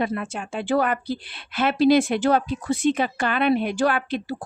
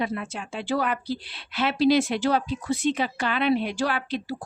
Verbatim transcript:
करना चाहता है, जो आपकी हैप्पीनेस है, जो आपकी खुशी का कारण है, जो आपके दुख